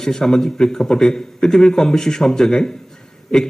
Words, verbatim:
সামাজিক প্রেক্ষাপটে পৃথিবীর কম বেশি সব জায়গায়